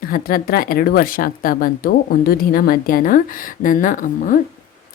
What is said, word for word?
ಹತ್ರ ಹತ್ರ ಎರಡು ವರ್ಷ ಆಗ್ತಾ ಬಂತು. ಒಂದು ದಿನ ಮಧ್ಯಾಹ್ನ ನನ್ನ ಅಮ್ಮ